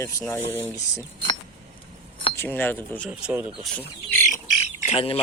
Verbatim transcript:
Hepsini ayırayım gitsin. Kim nerede duracaksa orada dursun. Kendime